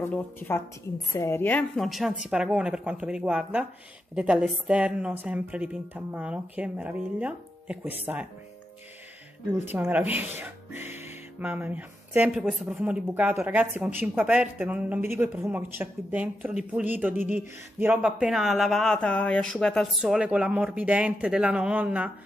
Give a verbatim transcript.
prodotti fatti in serie, non c'è anzi paragone per quanto mi riguarda. Vedete all'esterno sempre dipinta a mano, che meraviglia, e questa è l'ultima meraviglia, mamma mia. Sempre questo profumo di bucato, ragazzi, con cinque aperte, non, non vi dico il profumo che c'è qui dentro, di pulito, di, di, di roba appena lavata e asciugata al sole con l'ammorbidente della nonna.